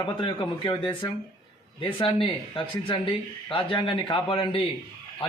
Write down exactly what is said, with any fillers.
కరపత్రం యొక్క ముఖ్య ఉద్దేశం దేశాన్ని రక్షించండి, రాజ్యాంగాన్ని కాపాడండి